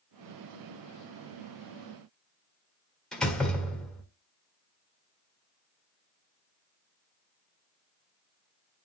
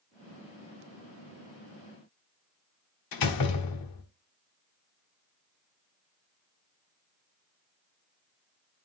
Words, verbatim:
(no speech)